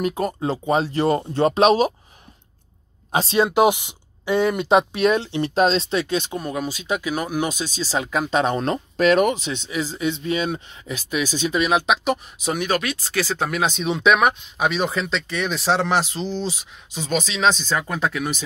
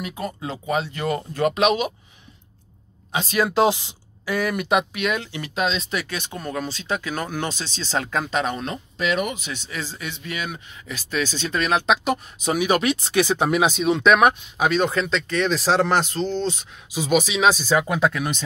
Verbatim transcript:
lo cual yo, yo aplaudo. Asientos eh, mitad piel y mitad este que es como gamusita, que no, no sé si es alcántara o no, pero se, es, es bien, este, se siente bien al tacto. Sonido Beats, que ese también ha sido un tema. Ha habido gente que desarma sus, sus bocinas y se da cuenta que no hice